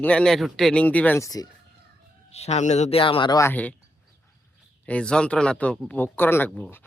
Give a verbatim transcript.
একটু ট্রেনিং দিবেনছি, সামনে যদি আমারও আহে এই যন্ত্রণা তো ভোগ করা লাগবো।